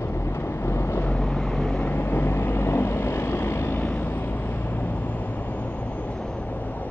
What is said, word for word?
(no speech)